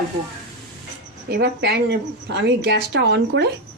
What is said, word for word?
এবার প্যান আমি গ্যাসটা অন করে